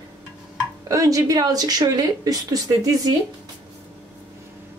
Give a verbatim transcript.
Önce birazcık şöyle üst üste dizeyim.